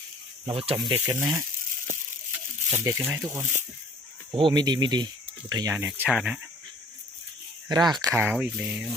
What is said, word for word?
เรามาจมเบ็ดกันไหมฮะจมเบ็ดกันไหมทุกคนโอ้ไม่ดีไม่ดีอุทยานแห่งชาตินะรากขาวอีกแล้ว